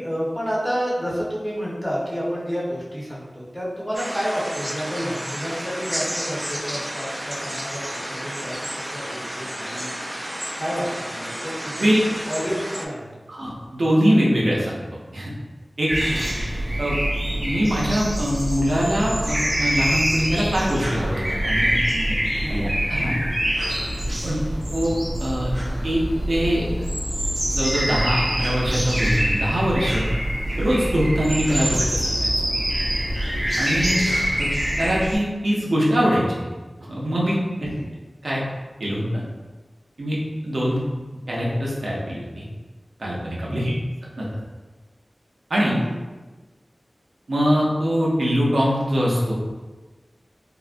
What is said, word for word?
अ, पण आता जसं तुम्ही म्हणता, की आपण ज्या गोष्टी सांगतो, त्या तुम्हाला काय वाटतं ज्यावेळी मुलांसाठी जास्त गरजेचं असतात का समाजात एकंदरीत जास्त त्या गोष्टी सांगणं? काय वाटतं तुम्हाला? तो किती मी ऑडियन्सवर होतो? हां, दोन्ही वेगवेगळ्या सांगतो. एक अ, मी माझ्या अ, मुलाला अ, लहानपणी त्याला फार गोष्टी आवडतात आणि हां, पण तो अ, एक ते जवळ-जवळ दहा अकरा वर्षाचा होईल. दहा वर्ष रोज झोपताना मी त्याला गोष्ट सांगायचो आणि त्याला ती तीच गोष्ट आवडायची. मग मी काय केलं होतं, की मी दोन कॅरेक्टर्स तयार केली होती. काल्पनिक आपली आणि मग तो टिल्लू टॉम जो असतो